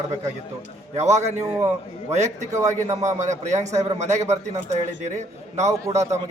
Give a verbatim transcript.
ಮಾಡಬೇಕಾಗಿತ್ತು. ಯಾವಾಗ ನೀವು ವೈಯಕ್ತಿಕವಾಗಿ ನಮ್ಮ ಮನೆ ಪ್ರಿಯಾಂಕ್ ಸಾಹೇಬ್ರ ಮನೆಗೆ ಬರ್ತೀನಿ ಅಂತ ಹೇಳಿದ್ದೀರಿ, ನಾವು ಕೂಡ ತಮಗೆ